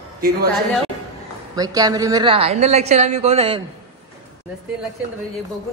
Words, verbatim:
तीन वर्ष भाई कॅमेरे मध्ये राहा. लक्षात आम्ही कोण आहे नसते लक्षात म्हणजे बघून